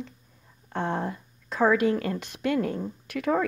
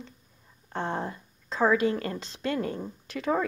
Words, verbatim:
uh, carding and spinning tutorial.